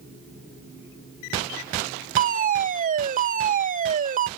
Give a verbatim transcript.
(no speech)